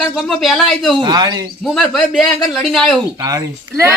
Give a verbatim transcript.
તને ગમો પહેલા આવી જવું હું મારા ભાઈ બે અંગર લડીને આવ્યો હું એટલે